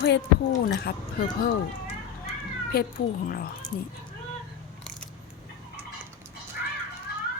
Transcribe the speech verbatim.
เพศผู้นะครับ purple เพศผู้ของเรานี่